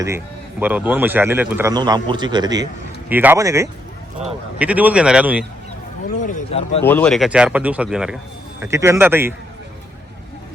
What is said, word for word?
बरोबर दोन म्हशी आलेले आहेत मित्रांनो नामपूरची खरेदी. ही गाभण आहे काही किती दिवस घेणार आहे तुम्ही? कोलवर आहे का चार पाच दिवसात घेणार का? किती यंदा आता ही